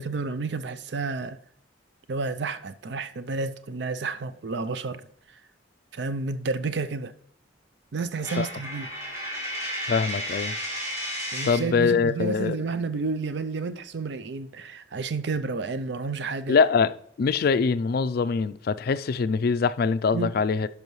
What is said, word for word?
كده أمريكا بحسها اللي هو زحمة، أنت رايح بلد كلها زحمة كلها بشر، فاهم، متدربكة كده، ناس تحسها فاهم- مستعجلة. فاهمك ايوه. مش زي طب مش مش زي مثلا زي آه، ما احنا بنقول اليابان اليابان تحسهم رايقين، عايشين كده بروقان، ما وراهمش حاجة. لا مش رايقين منظمين، فتحسش ان في الزحمه اللي انت قصدك مم. عليها.